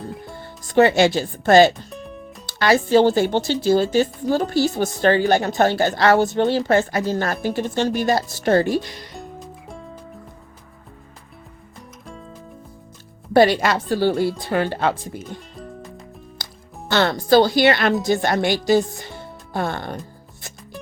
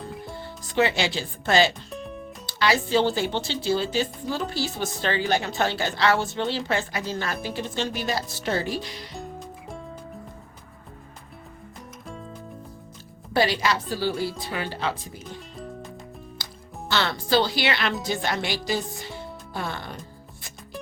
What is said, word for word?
square edges, but I still was able to do it. This little piece was sturdy. Like I'm telling you guys, I was really impressed. I did not think it was going to be that sturdy, but it absolutely turned out to be. Um, so here I'm just, I make this, uh,